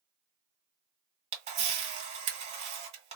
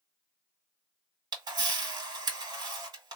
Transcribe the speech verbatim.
(no speech)